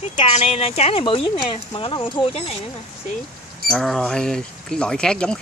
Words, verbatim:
Cái cà này là trái này bự nhất nè, mà nó còn thua trái này nữa nè. Xí. Rồi, cái loại khác giống